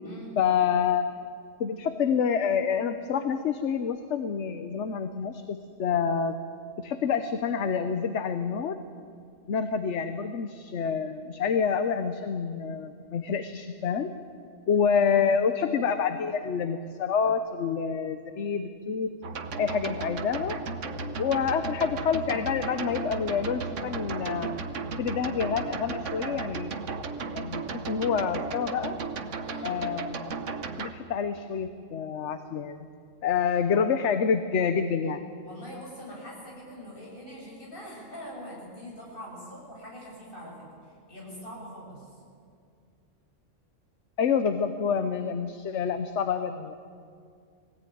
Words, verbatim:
ف إمم. كنت بتحطي ال آآ أنا بصراحة ناسية شوية الوصفة لإني زمان ما عملتهاش، بس بتحطي بقى الشوفان على والزبدة على النار، نار هادية يعني برضه مش مش عالية أوي علشان ما يتحرقش الشوفان، و وتحطي بقى بعديها المكسرات، الزبيب، التوت، أي حاجة أنتِ عايزاها، وآخر حاجة خالص يعني بعد بعد ما يبقى ال لون الشوفان يبتدي دهبي غام غامق شوية يعني تحسي إن هو استوى بقى، آآ تبتدي تحطي عليه شوية عسل يعني، آآ جربيه هيعجبِك جدًا يعني. والله بُص أنا حاسة كده إنه إيه energy كده وهتدّيني طاقة على الصبح وحاجة خفيفة على فكرة، هي مش صعبة خالص. أيوه بالضبط، هو م مش لأ مش صعب أبدًا.